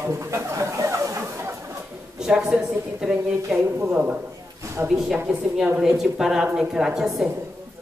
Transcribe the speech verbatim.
Však jsem si ty treníky aj uchovala. A víš, jaké jsem měla v létě parádné kraťase?